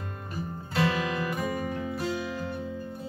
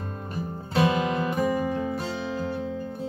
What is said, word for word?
(no speech)